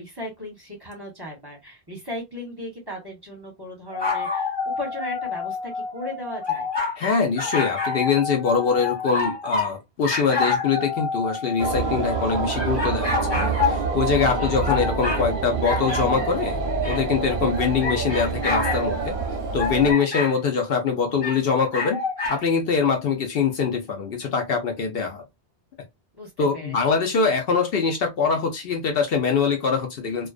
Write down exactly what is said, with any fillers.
Recycling শেখানো যায় বা রিসাইক্লিং দিয়ে কি তাদের জন্য কোনো ধরনের উপার্জনের একটা ব্যবস্থা কি করে দেওয়া যায়? হ্যাঁ, নিশ্চয়ই। আপনি দেখবেন যে বড়, বড় এরকম আ পশ্চিমা দেশগুলিতে কিন্তু আসলে রিসাইক্লিংটাকে অনেক বেশি গুরুত্ব দেওয়া হচ্ছে। মানে ওই জায়গায় আপনি যখন এরকম কয়েকটা বোতল জমা করে, ওদের কিন্তু এরকম ভেন্ডিং মেশিন দেওয়া থাকে রাস্তার মধ্যে। তো ভেন্ডিং মেশিনের মধ্যে যখন আপনি বোতলগুলি জমা করবেন, আপনি কিন্তু এর মাধ্যমে কিছু ইনসেনটিভ পাবেন। কিছু টাকা আপনাকে দেয়া হবে। হ্যাঁ? তো বুঝতে পেরেছি। বাংলাদেশেও এখন আসলে এই জিনিসটা করা হচ্ছে কিন্তু এটা আসলে ম্যানুয়ালি করা হচ্ছে দেখবেন